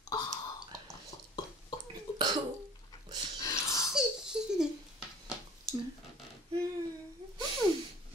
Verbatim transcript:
Oh. Oh. Oh.